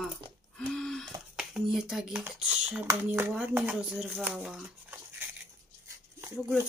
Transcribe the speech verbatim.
Nie tak jak trzeba, nieładnie rozerwała. W ogóle